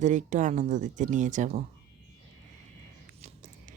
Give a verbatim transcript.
একটু আনন্দ দিতে নিয়ে যাব।